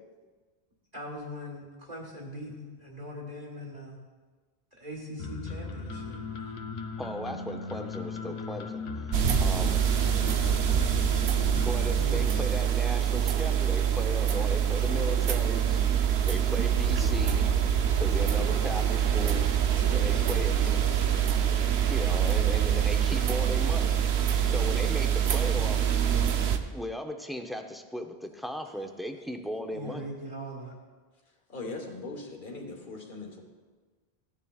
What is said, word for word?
That was when Clemson beat Notre Dame in the, the A C C championship. Oh, that's when Clemson was still Clemson. Um, but they play that national schedule. They play, uh, they play the military. They play D C because they're another Catholic school. And they play it, you know, and, and, and they keep all their money. So when they make the playoffs, where other teams have to split with the conference, they keep all their money. You know, oh, yeah, that's some bullshit. They need to force them into